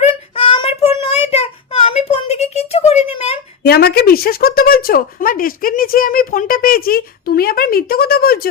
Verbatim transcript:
আমার ফোন নয় এটা, আমি ফোন থেকে কিচ্ছু করিনি ম্যাম। আমাকে বিশ্বাস করতে বলছো? আমার ডেস্কের নিচে আমি ফোনটা পেয়েছি, তুমি আবার মিথ্যে কথা বলছো।